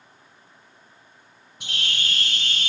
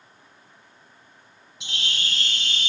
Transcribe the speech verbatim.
(no speech)